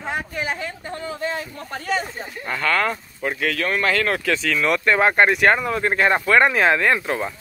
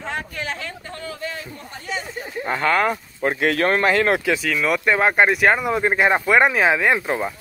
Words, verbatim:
Ajá, que la gente solo lo vea como apariencia. Ajá, porque yo me imagino que si no te va a acariciar no lo tiene que hacer afuera ni adentro, va.